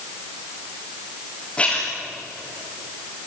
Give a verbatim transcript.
(no speech)